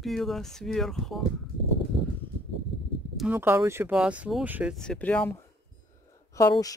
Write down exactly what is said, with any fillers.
наступила сверху. Ну, короче, послушайте, прям хороший.